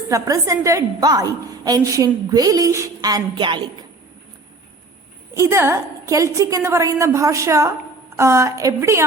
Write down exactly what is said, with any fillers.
represented by ancient Gaelish and Gaelic. ഇത് Celtic എന്ന് പറയുന്ന ഭാഷ എവിടെയാണ്